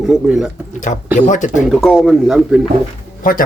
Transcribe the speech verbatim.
พวกนี่แหละครับเดี๋ยวพ่อจะเป็นตัวก้อมันแล้วมันเป็นพวกพ่อจะ